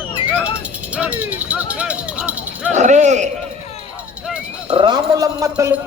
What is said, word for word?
శ్రీ రాములమ్మ తల్లి